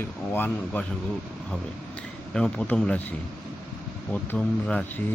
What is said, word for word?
One গসাগু হবে। এবং প্রথম রাশি প্রথম রাশি